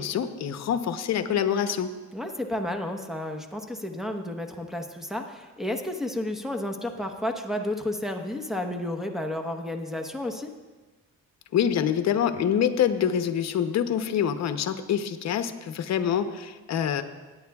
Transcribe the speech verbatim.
et renforcer la collaboration. Ouais, c'est pas mal, hein, ça. Je pense que c'est bien de mettre en place tout ça. Et est-ce que ces solutions, elles inspirent parfois, tu vois, d'autres services à améliorer bah, leur organisation aussi? Oui, bien évidemment, une méthode de résolution de conflits ou encore une charte efficace peut vraiment